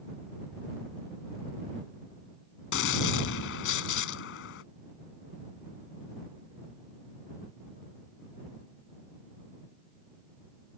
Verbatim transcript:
(no speech)